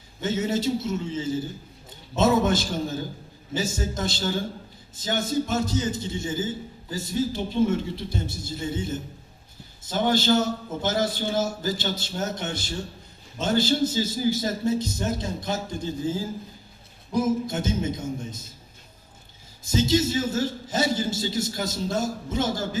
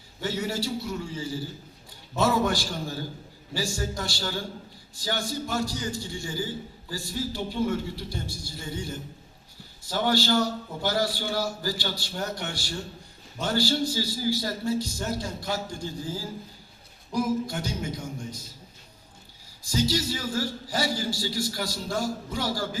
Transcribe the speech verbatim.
ve yönetim kurulu üyeleri, baro başkanları, meslektaşların, siyasi parti yetkilileri ve sivil toplum örgütü temsilcileriyle savaşa, operasyona ve çatışmaya karşı barışın sesini yükseltmek isterken katledildiğin bu kadim mekandayız. sekiz yıldır her yirmi sekiz Kasım'da burada bir